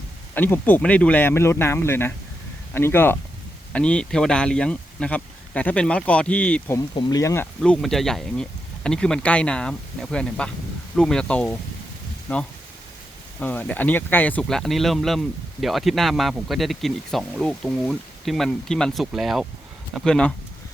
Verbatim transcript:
อันนี้ผมปลูกไม่ได้ดูแลไม่ลดน้ำมันเลยนะอันนี้ก็อันนี้เทวดาเลี้ยงนะครับแต่ถ้าเป็นมะละกอที่ผมผมเลี้ยงอ่ะลูกมันจะใหญ่อย่างนี้อันนี้คือมันใกล้น้ำเนี่ยเพื่อนเห็นปะลูกมันจะโตเนาะเออเดี๋ยวอันนี้ใกล้จะสุกแล้วอันนี้เริ่มเริ่มเดี๋ยวอาทิตย์หน้ามาผมก็จะได้กินอีกสองลูกตรงนู้นที่มันที่มันสุกแล้วนะเพื่อนเนาะ